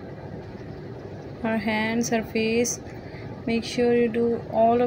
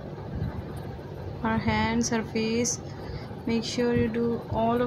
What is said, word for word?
our hands, our face. Make sure you do all of